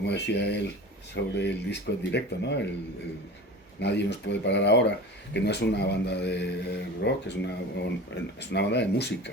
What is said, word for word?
como decía él sobre el disco en directo, ¿no? El, el Nadie nos puede parar ahora, que no es una banda de rock, es una, es una banda de música.